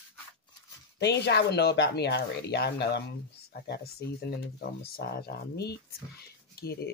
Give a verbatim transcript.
Things y'all would know about me already. Y'all know I'm, I got a seasoning. It's going to massage our meat. Get it